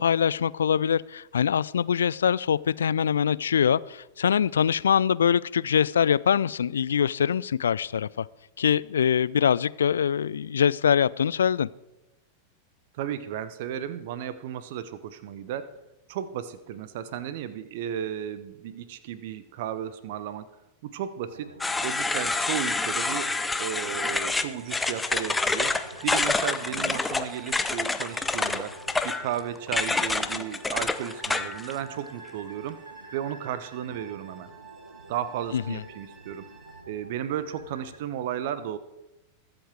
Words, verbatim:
paylaşmak olabilir. Hani, aslında bu jestler sohbeti hemen hemen açıyor. Sen, hani, tanışma anında böyle küçük jestler yapar mısın? İlgi gösterir misin karşı tarafa? Ki, eee, birazcık gö eee, jestler yaptığını söyledin. Tabii ki ben severim. Bana yapılması da çok hoşuma gider. Çok basittir. Mesela sen dedin ya bir, eee, bir içki, bir kahve ısmarlamak. Bu çok basit ve cidden çoğu ülkede bu, eee, çok ucuz fiyatlara yapılıyor. Biri mesela benim masama gelip, eee, tanıştığında bir kahve, çay, eee, bir alkol ısmarladığında ben çok mutlu oluyorum ve onun karşılığını veriyorum hemen. Daha Hı fazlasını hı. yapayım istiyorum. Eee, benim böyle çok tanıştığım olaylar da